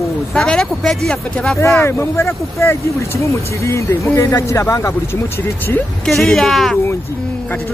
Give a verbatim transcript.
babere ku page ya fete bava eh mwe mubere ku page buli kimu mukirinde mugenda kirabanga buli kimu kiriki kiri bulungi kati